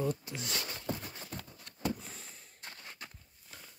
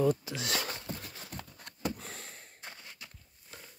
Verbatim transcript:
Вот